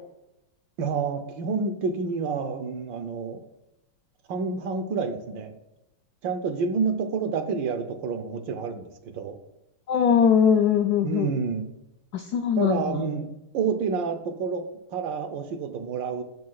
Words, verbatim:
いやー、基本的には、うん、あの、半々くらいですね。ちゃんと自分のところだけでやるところももちろんあるんですけど、うんうんううんうんうん。ん。あ、そうただ、なんだ。うん、大手なところからお仕事もらう